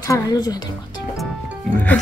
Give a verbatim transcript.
잘 알려줘야 될 것 같아요. 네.